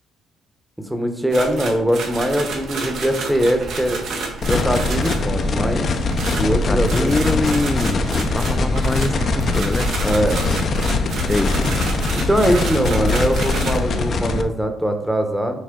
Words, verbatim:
Não sou muito chegado não. Eu gosto mais assim do jogo de F P S, que é trocar tiro e ponto. Mas o outro Tá jogo. tiro e. Pá, pá, pá, pá, pá, e esse tipo de coisa, né? É. Sei. Então é isso, meu mano. Eu vou tomar, vou pra universidade, tô atrasado.